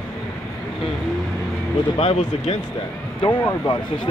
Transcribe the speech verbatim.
But the Bible's against that. Don't worry about it.